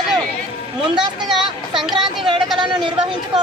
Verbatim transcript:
ముందస్తుగా సంక్రాంతి వేడుకలను నిర్వహించుకో